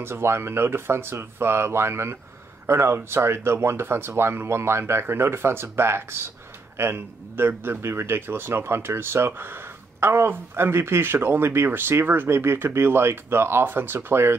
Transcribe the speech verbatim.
Defensive lineman, no defensive uh, lineman, or no, sorry, the one defensive lineman, one linebacker, no defensive backs, and there'd, there'd be ridiculous, no punters. So I don't know if M V P should only be receivers. Maybe it could be like the offensive player